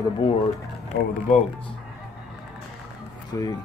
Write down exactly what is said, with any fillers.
the board over the bolts. See?